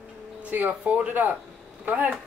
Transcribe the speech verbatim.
So you gotta fold it up. Go ahead.